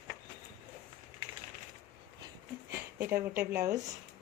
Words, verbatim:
ଏଇଟା ଗୋଟେ ବ୍ଲାଉଜ୍।